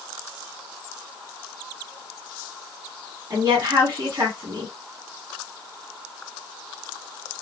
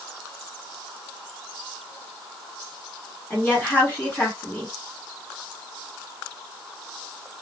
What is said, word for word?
And yet how she attracted me.